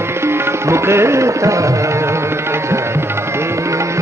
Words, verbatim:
मुकता